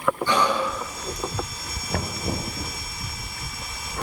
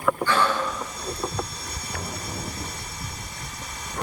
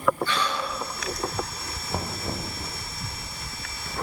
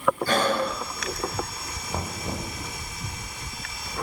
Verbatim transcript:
(no speech)